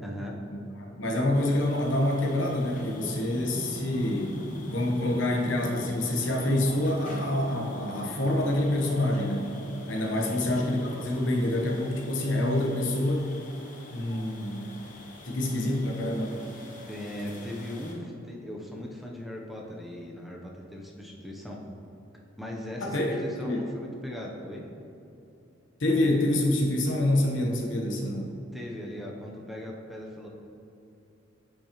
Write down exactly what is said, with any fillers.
Aham. Mas é uma coisa que dá uma, dá uma quebrada, né? Porque você se, vamos colocar entre aspas, assim, você se afeiçoa a, a, a forma daquele personagem, né? Ainda mais se você acha que ele tá fazendo bem, né? Daqui a pouco, tipo assim, é outra pessoa, hum, fica esquisito pra caramba. É, teve um, te- eu sou muito fã de Harry Potter e no Harry Potter teve substituição, mas essa Até substituição não foi muito pegada. Oi? teve, teve substituição, eu não sabia, não sabia dessa. Teve ali, ó, quando tu pega a pedra